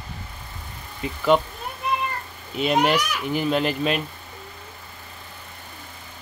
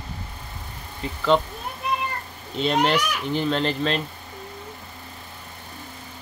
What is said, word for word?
pickup, A M S, engine management,